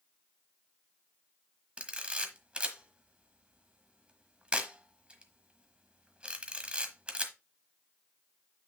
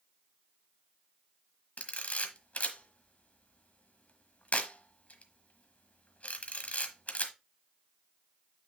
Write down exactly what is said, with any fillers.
(no speech)